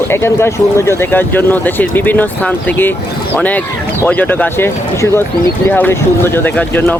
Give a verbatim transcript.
এখানকার সৌন্দর্য দেখার জন্য দেশের বিভিন্ন স্থান থেকে অনেক পর্যটক আসে কিশোরগঞ্জ নিকলি হাওরের সৌন্দর্য দেখার জন্য,